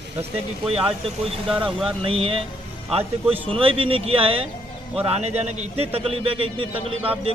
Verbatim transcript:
रास्ते की कोई आज तक कोई सुधारा हुआ नहीं है, आज तक कोई सुनवाई भी नहीं किया है और आने जाने की इतनी तकलीफ है कि इतनी तकलीफ आप